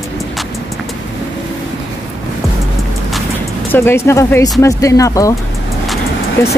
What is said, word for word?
So guys, naka face mask din ako kasi